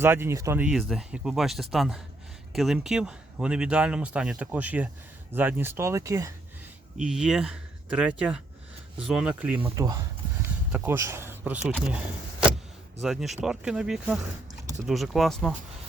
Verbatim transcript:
Ззаді ніхто не їздить. Як ви бачите, стан килимків, вони в ідеальному стані. Також є задні столики і є третя зона клімату. Також присутні задні шторки на вікнах. Це дуже класно.